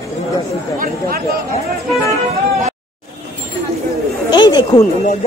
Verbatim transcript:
এই দেখুন